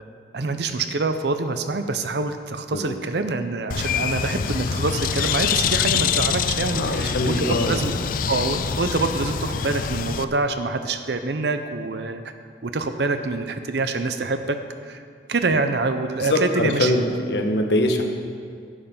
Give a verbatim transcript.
أنا ما عنديش مشكلة، فاضي وهاسمعك، بس حاول تختصر إمم. الكلام، لإن عشان أنا باحب إنك تختصر الكلام معايا، بس دي حاجة ما تزعّلكش يعني، وأنت حبيبي برضه آه. لازم آه، وأنت برضه لازم تاخد بالك من الموضوع ده عشان ما حدش يتضايق منك، و وتاخد بالك من الحتّة دي عشان الناس تحبك، كده يعني ع وهتلاقي بالضبط، الدنيا مشيت. علشان يعني ما اتضايقش أنا.